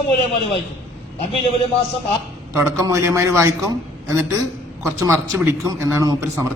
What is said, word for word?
മൂല്യന്മാര് വായിക്കും. റബീഉൽ അവ്വൽ മാസം തുടക്കം മൂല്യന്മാര് വായിക്കും, എന്നിട്ട് കുറച്ച് മറച്ചു പിടിക്കും എന്നാണ് മൂപ്പര് സമർത്ഥിക്കുന്നത്.